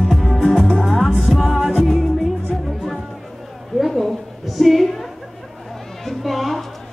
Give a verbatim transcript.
A svádí mi tebe. Here I go. Tři, dva,